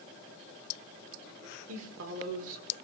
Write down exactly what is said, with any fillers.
He follows